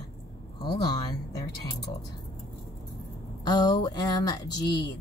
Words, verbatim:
Hold on, they're tangled. O M G.